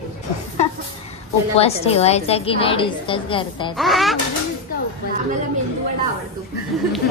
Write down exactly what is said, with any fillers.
उपवास ठेवायचा की नाही डिस्कस करतायत. आम्हाला मेंदू वडा आवडतो.